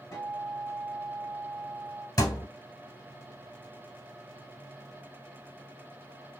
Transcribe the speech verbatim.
(no speech)